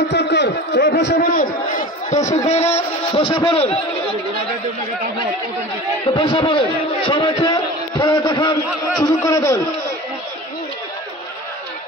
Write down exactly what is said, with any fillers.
বসে পড়ুন দর্শক ভাইরা বসে পড়ুন বসে পড়ুন সবাইকে খেলা দেখার সুযোগ করে দেন।